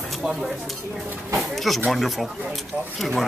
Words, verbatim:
Just wonderful. Just wonderful.